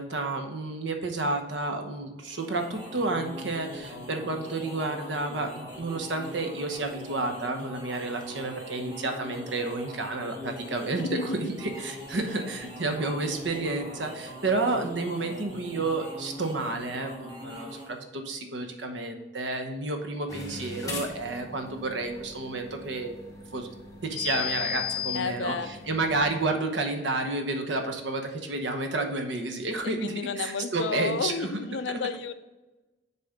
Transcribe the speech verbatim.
Ta mhmm, mi è pesata, mhmm, soprattutto anche per quanto riguardava nonostante io sia abituata con la mia relazione, perché è iniziata mentre ero in Canada praticamente, quindi ne abbiamo esperienza, però nei momenti in cui io sto male, mhmm, soprattutto psicologicamente, il mio primo pensiero è quanto vorrei in questo momento che fos che ci sia la mia ragazza con Eh me, no, beh. e magari guardo il calendario e vedo che la prossima volta che ci vediamo è tra due mesi e E quindi quindi non è sto molto peggio. non è d'aiuto.